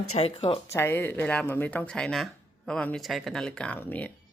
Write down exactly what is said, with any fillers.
ใช้ใช้เวลามันไม่ต้องใช้นะเพราะว่าไม่ใช้กับนาฬิกาแบบนี้